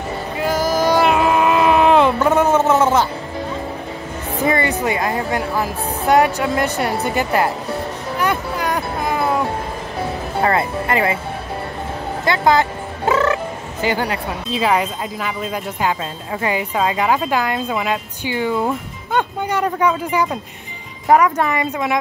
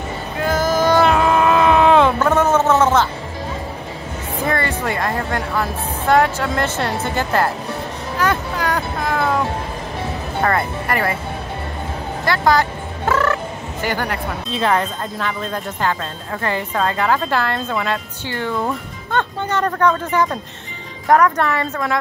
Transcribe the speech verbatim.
Seriously, I have been on such a mission to get that. Alright, anyway. Jackpot! See you in the next one. You guys, I do not believe that just happened. Okay, so I got off at Dimes and went up to... Oh my god, I forgot what just happened. Got off Dimes and went up